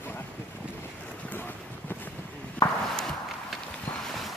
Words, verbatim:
plastic.